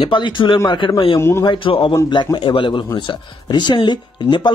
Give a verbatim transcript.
Nepali two wheeler मार्केटमा यो मुन white र urban ब्ल्याकमा अवेलेबल हुनेछ। रिसेन्टली नेपाल